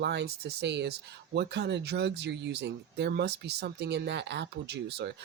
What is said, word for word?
lines to say is what kind of drugs you're using. There must be something in that apple juice, or